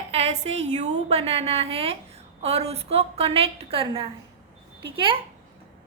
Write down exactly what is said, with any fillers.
ऐसे यू बनाना है और उसको कनेक्ट करना है, ठीक है।